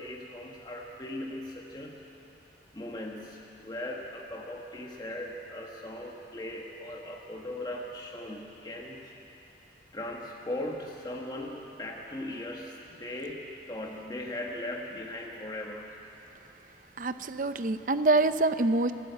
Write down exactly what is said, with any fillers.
stage homes are filled with such a moments where a cup of tea shared, a song played, or a photograph shown can transport someone back to years they thought they had left behind forever. Absolutely. And there is some emotion